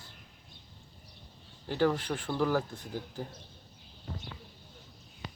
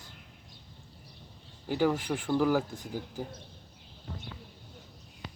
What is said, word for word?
এটা অবশ্য সুন্দর লাগতেছে দেখতে।